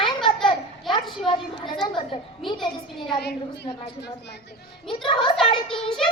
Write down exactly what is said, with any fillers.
बद्दल या शिवाजी महाराजांबद्दल मी तेजस्विनी राजेंद्र भोसले माझे मत मांडते. मित्र हो, साडेतीनशे